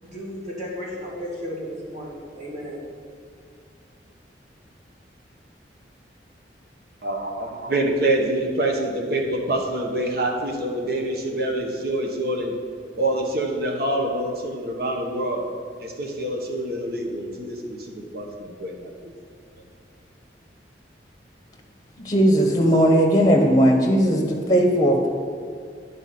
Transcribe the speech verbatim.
do the declaration of faith here this morning. Amen. Uh, I declare Jesus Christ is the faithful apostle and great high priest of the David, Shabbat, Joy, Jordan, all the children that are all the children around the world, especially all the children that are legal. Jesus is the super apostle and great high priest. Jesus, good morning again, everyone. Jesus, the faithful